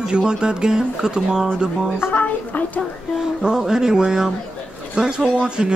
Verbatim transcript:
Do you like that game? Katamari Damacy? I, I don't know. Oh, anyway, um, thanks for watching.